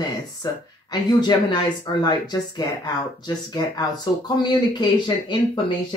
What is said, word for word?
And you Geminis are like, just get out, just get out. So communication, information,